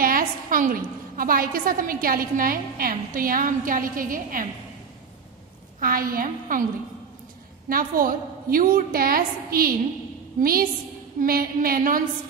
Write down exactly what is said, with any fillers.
S Hungary. अब आई के साथ हमें क्या लिखना है, एम, तो यहाँ हम क्या लिखेंगे, M, I am Hungary. Now for you dash in miss मेनन्स